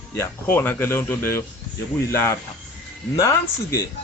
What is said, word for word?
yakhona ke leyo nto leyo yekuyilapha. Nansi ke